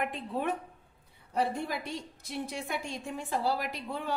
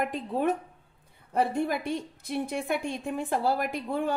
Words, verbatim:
वाटी गुळ, अर्धी वाटी चिंचेसाठी इथे मी सव्वा वाटी गुळ